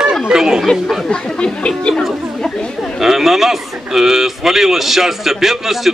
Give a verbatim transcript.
колонну. На нас свалилось счастье бедности.